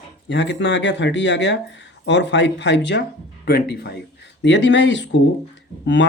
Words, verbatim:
यहाँ कितना आ गया, थर्टी आ गया, और फाइव फाइव जा ट्वेंटी फाइव। यदि मैं इसको